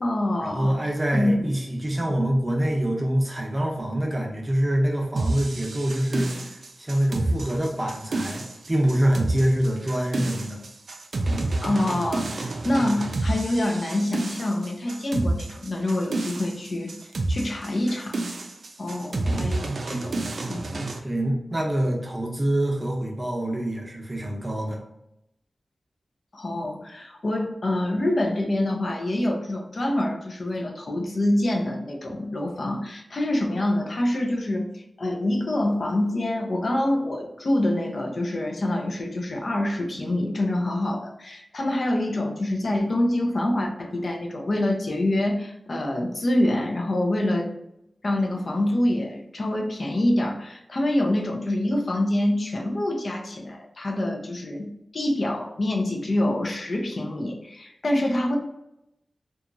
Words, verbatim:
然后哦，挨在一嗯起，就像我们国内有种彩钢房的感觉，就是那个房子结构就是像那种复合的板材，并不是很结实的砖什么的。哦，那还有点儿难想象，没太见过那种。那如果有机会去去查一查。哦，原来有这种的。对，那个投资和回报率也是非常高的。哦，我呃，日本这边的话也有这种专门儿就是为了投资建的那种楼房，它是什么样的？它是就是呃一个房间，我刚刚我住的那个就是相当于是就是二十平米，正正好好的。他们还有一种就是在东京繁华地带那种，为了节约呃资源，然后为了让那个房租也稍微便宜一点儿，他们有那种就是一个房间全部加起来，它的就是地表面积只有十平米，但是它会